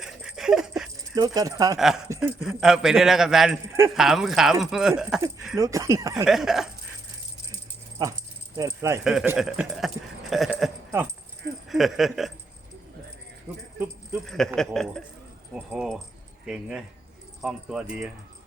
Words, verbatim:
ลูกกระถางเออเป็นได้แล้วกับแฟนขำขำลูกกระถางอ้าวเด็ดไรอ้าวตุ๊บตุ๊บตุ๊บโอ้โหโอ้โหเก่งเลยคล่องตัวดี